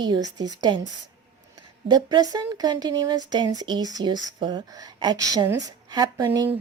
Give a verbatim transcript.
use this tense. The present continuous tense is used for actions happening